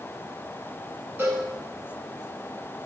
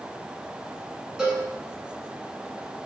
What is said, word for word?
(no speech)